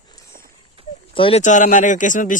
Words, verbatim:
तैले चरा मारेको केसमा